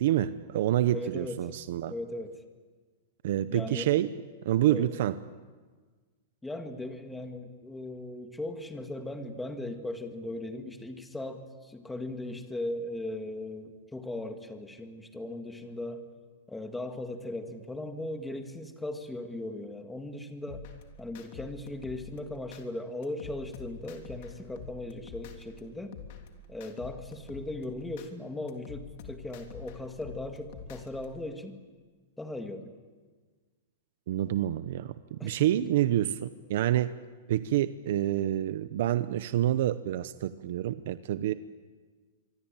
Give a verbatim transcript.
Değil mi? Ona Evet getiriyorsun evet. aslında. Evet evet. Ee, peki Yani şey, buyur lütfen. yani de, yani e, çoğu kişi mesela ben de, ben de ilk başladığımda öyleydim. İşte iki saat kalemde işte e, çok ağır çalışım. İşte onun dışında e, daha fazla ter atayım falan. Bu gereksiz kas yor- yoruyor yani. Onun dışında hani böyle kendi sürekli geliştirmek amaçlı böyle ağır çalıştığında kendini sakatlamayacak çalış- şekilde e, daha kısa sürede yoruluyorsun ama vücuttaki yani o kaslar daha çok hasar aldığı için daha iyi oluyor. Anladım onu ya. Bir şey ne diyorsun? Yani peki e, ben şuna da biraz takılıyorum. E tabii